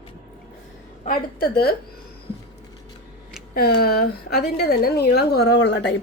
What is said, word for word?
അടുത്തത് അതിൻ്റെ തന്നെ നീളം കുറവുള്ള ടൈപ്പ്